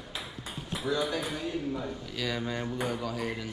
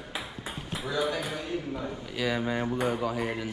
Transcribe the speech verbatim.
Real thing we need tonight. Yeah, man, we're gonna go ahead and